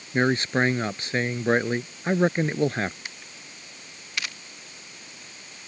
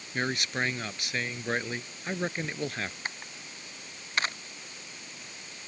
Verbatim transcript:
Mary sprang up, saying brightly, "I reckon it will have."